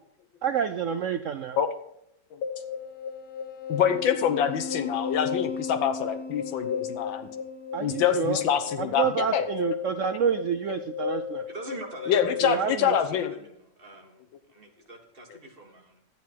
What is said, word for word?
That guy is an American now. Oh. But he came from that this thing now. He has been in Crystal Palace for like three, four years now. And it's just know? this last season. I'm just asking you because I know he's a U S international. It doesn't matter. Yeah, Richard, Richard has been. Um, I mean, is that can still be from um,